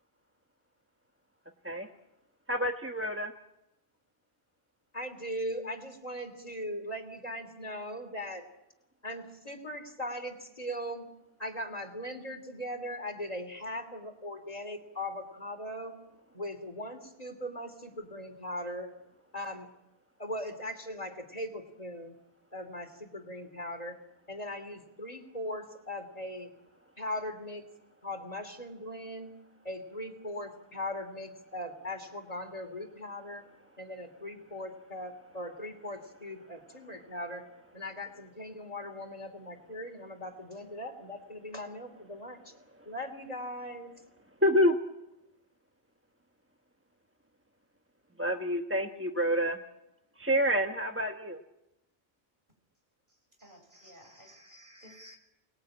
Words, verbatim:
Okay. How about you, Rhoda? I do. I just wanted to let you guys know that I'm super excited still. I got my blender together. I did a half of organic avocado with one scoop of my super green powder. Um, well, it's actually like a tablespoon of my super green powder. And then I used three fourths of a powdered mix called Mushroom Blend, a three fourths powdered mix of ashwagandha root powder, and then a three fourths cup or three fourths scoop of turmeric powder. And I got some Kangen water warming up in my Keurig, and I'm about to blend it up, and that's going to be my meal for the lunch. Love you guys. Love you. Thank you, Rhoda. Sharon, how about you? Uh, yeah, I, this